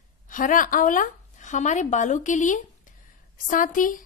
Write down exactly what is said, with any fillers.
हरा आंवला हमारे बालों के लिए, साथ ही